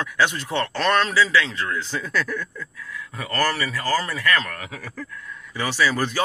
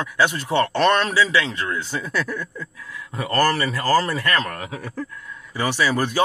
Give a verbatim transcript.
That's what you call armed and dangerous. armed and armed and hammer. You know what I'm saying? But y'all